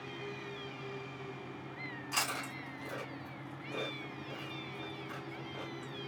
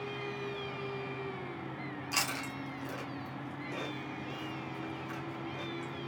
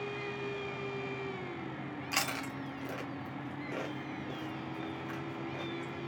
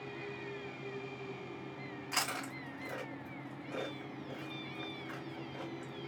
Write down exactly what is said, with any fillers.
(no speech)